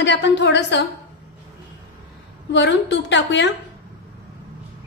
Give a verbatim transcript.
मध्ये आपण थोडंसं वरून तूप टाकूया।